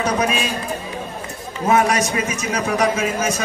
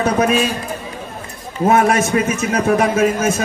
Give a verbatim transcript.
पनि उहाँलाई स्मृति चिन्ह प्रदान गरिँदैछ।